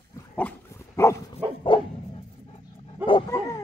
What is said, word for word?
(no speech)